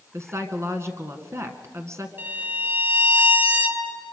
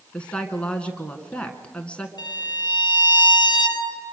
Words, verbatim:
The psychological effect of such